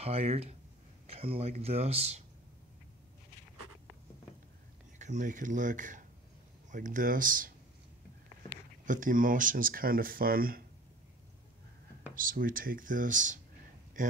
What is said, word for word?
hired, kind of like this. You can make it look like this, but the emulsion's kind of fun. So we take this